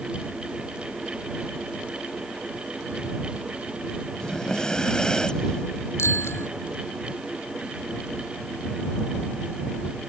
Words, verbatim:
(no speech)